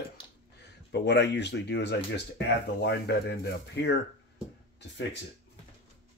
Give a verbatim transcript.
But what I usually do is I just add the line bed end up here to fix it.